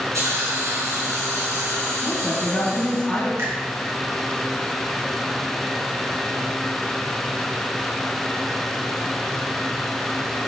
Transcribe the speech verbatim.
Nossa, jogava no vale.